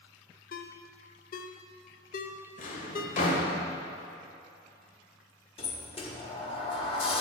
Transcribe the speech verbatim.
(no speech)